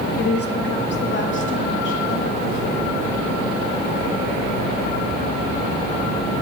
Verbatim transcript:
It is perhaps the last time.